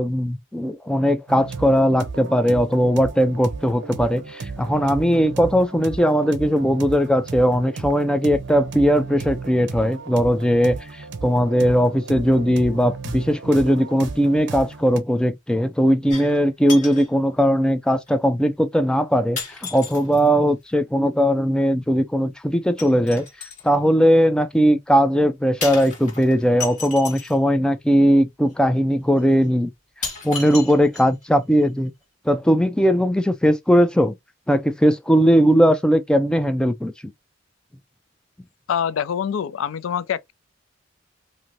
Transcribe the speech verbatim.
উম অনেক কাজ করা লাগতে পারে অথবা ওভারটাইম করতে হতে পারে। এখন আমি এই কথাও শুনেছি আমাদের কিছু বন্ধুদের কাছে অনেক সময় নাকি একটা পিয়ার প্রেসার ক্রিয়েট হয়। ধরো যে তোমাদের অফিসে যদি বা বিশেষ করে যদি কোনো টিমে কাজ করো প্রজেক্টে, তো ওই টিমের কেউ যদি কোনো কারণে কাজটা কমপ্লিট করতে না পারে অথবা হচ্ছে কোনো কারণে যদি কোনো ছুটিতে চলে যায়, তাহলে নাকি কাজের প্রেসার একটু বেড়ে যায় অথবা অনেক সময় নাকি একটু কাহিনী করে নি- অন্যের উপরে কাজ চাপিয়ে দেয়। তা তুমি কি এরকম কিছু ফেস করেছো, নাকি ফেস করলে এগুলো আসলে কেমনে হ্যান্ডেল করেছো? আহ দেখো বন্ধু, আমি তোমাকে